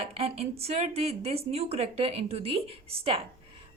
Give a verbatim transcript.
and insert the, this new character into the stack.